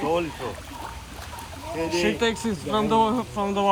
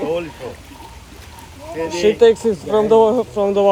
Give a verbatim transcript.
Also. She takes it from the from the